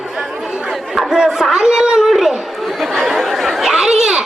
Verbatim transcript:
ಅದು ಸಾಲ ನೋಡ್ರಿ ಯಾರಿಗೆ